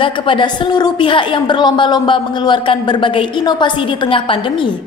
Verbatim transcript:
kepada seluruh pihak yang berlomba-lomba mengeluarkan berbagai inovasi di tengah pandemi.